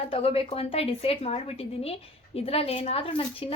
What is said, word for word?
ತಗೋಬೇಕು ಅಂತ ಡಿಸೈಡ್ ಮಾಡಿಬಿಟ್ಟಿದ್ದೀನಿ. ಇದರಲ್ಲಿ ಏನಾದರೂ ನಾನು ಚಿನ್ನ